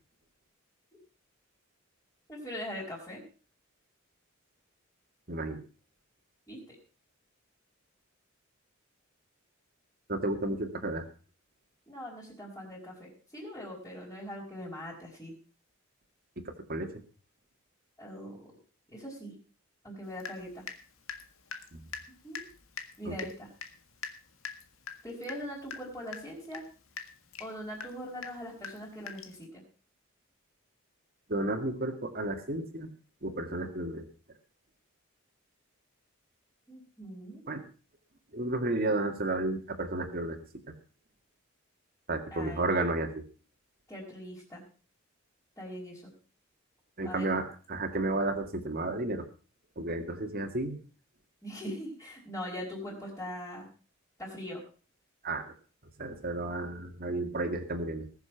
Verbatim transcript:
Prefiero dejar el café. Me imagino. ¿Viste? ¿No te gusta mucho el café, verdad? No, no soy tan fan del café. Sí lo bebo, pero no es algo que me mate así. ¿Y café con leche? Oh, eso sí, aunque me da cagueta. Mira okay. Esta. ¿Prefieres donar tu cuerpo a la ciencia o donar tus órganos a las personas que lo necesiten? ¿Donar mi cuerpo a la ciencia o personas que lo necesitan? Uh-huh. Bueno, yo preferiría donárselo a personas que lo necesitan. O sea, tipo mis órganos y así. Qué altruista. Está bien eso. En a cambio, ajá, ¿qué me va a dar la ciencia? ¿Me va a dar dinero? Porque entonces si es así... No, ya tu cuerpo está, está frío. Ah, o sea, se lo va a ir por ahí que se está muriendo.